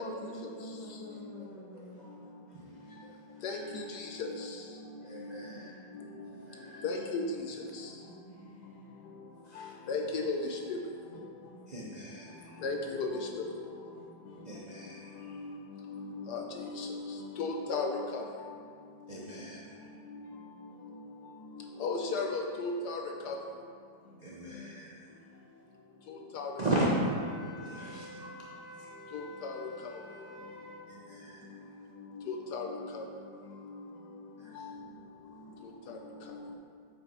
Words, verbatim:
Thank you, Jesus. Amen. Thank you, Jesus. Thank you, Holy Spirit. Amen. Thank you, Holy Spirit. Amen. Oh, Jesus. Total recovery. Amen. Oh, Cheryl, total recovery. Amen. Total recovery. Total recovery. Amen. Total recovery. Total recovery.